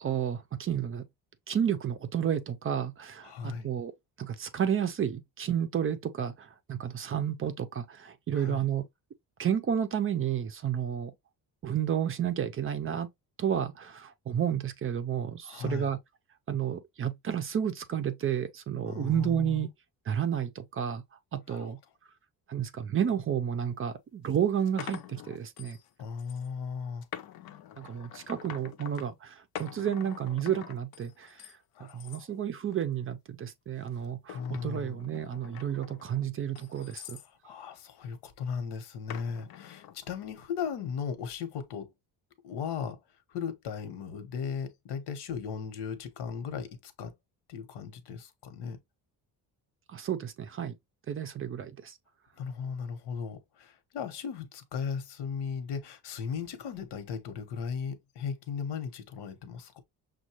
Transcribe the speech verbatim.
ああ、ま、筋肉の筋力の衰えとか、あはい。と、なんか疲れやすい筋トレとか、なんかあと散歩とか、色々はい。あの、健康のためにその、運動をしなきゃいけないなとは思うんですけれども、それはい。があの、やったらすぐ疲れて、その運動ああ。にならないとか、あと、なるほど。なんですか、目の方もなんか老眼が入ってきてですねああ。なんかもう近くのものが突然なんか見づらくなって、なんかものなるほど。すごい不便になってですね、あの、うーん。衰えをね、あの、色々と感じているところです。ああ、そういうことなんですね。ちなみに普段のお仕事は、フルタイムでだいたい週よんじゅうじかんぐらいいつかっていう感じですかね？あ、そうですね、はい。だいたいそれぐらいです。なるほどなるほど。じゃあ、週ふつか休みで、睡眠時間って大体どれぐらい平均で毎日取られてますか？